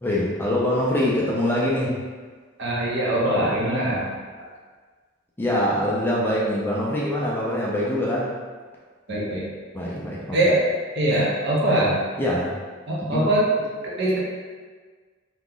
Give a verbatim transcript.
Woi, halo Bang Nofri, ketemu lagi nih. Ah iya, Opa, gimana? Ya, alhamdulillah baik nih. Bang Nofri gimana kabarnya? Baik juga kan? Baik-baik. Baik, baik. Eh, Oke. iya, Opa, Ya, Op- gim- Opa ke- ini